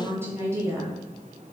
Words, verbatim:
haunting idea.